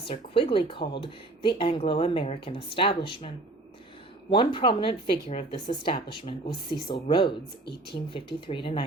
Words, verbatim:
Professor Quigley called the Anglo-American establishment. One prominent figure of this establishment was Cecil Rhodes, eighteen fifty-three to nineteen